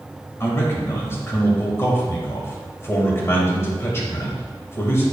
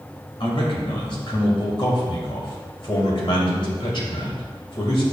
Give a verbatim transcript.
I recognized Colonel Volkovnikov, former commandant of Petrograd, for whose